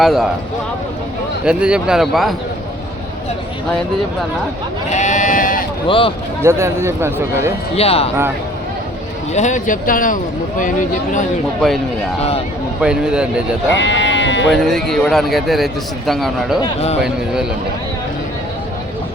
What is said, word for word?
కాదా ఎంత చెప్పినారబ్బా? ఎంత చెప్పినా ఓ జత ఎంత చెప్పినాను సోకరి? చెప్తాడా ముప్పై ఎనిమిది చెప్పినా ముప్పై ఎనిమిది ముప్పై ఎనిమిది అండి జత. ముప్పై ఎనిమిదికి ఇవ్వడానికైతే రైతు సిద్ధంగా ఉన్నాడు. ముప్పై ఎనిమిది వేలు అండి.